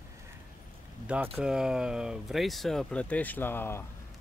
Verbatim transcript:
Dacă vrei să plătești la